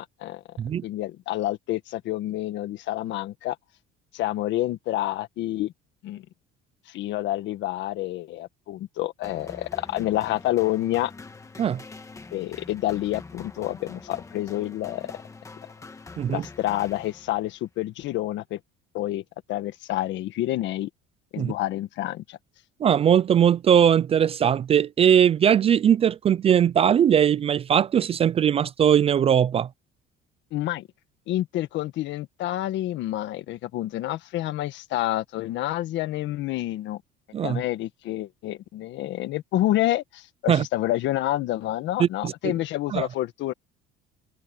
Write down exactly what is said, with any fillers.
ehm, Mh-mh. quindi al all'altezza più o meno di Salamanca. Siamo rientrati, mhmm, fino ad arrivare appunto, ehm, a nella Catalogna Ah. e e da lì appunto abbiamo fa preso il l la Mh-mh. strada che sale su per Girona per poi attraversare i Pirenei e Mh. sbucare in Francia. Ah, molto, molto interessante. E viaggi intercontinentali li hai mai fatti o sei sempre rimasto in Europa? Mai. Intercontinentali mai, perché appunto in Africa mai stato, in Asia nemmeno, nelle Ah. Americhe ne neppure, però ci stavo ragionando, ma no, Sì, no. sì, Te sì. invece hai avuto la Ah. fortuna